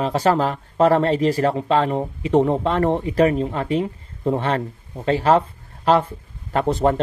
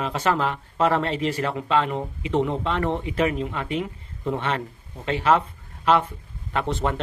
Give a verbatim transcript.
kasama para may idea sila kung paano ituno, paano i-turn yung ating tunuhan. Okay, half, half, tapos one